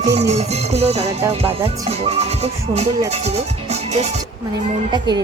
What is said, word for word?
যে মিউজিকগুলো দাদাটা বাজাচ্ছিল খুব সুন্দর লাগছিল, জাস্ট মানে মনটা কেড়ে